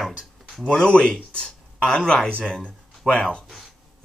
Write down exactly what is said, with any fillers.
one oh eight and rising. Well,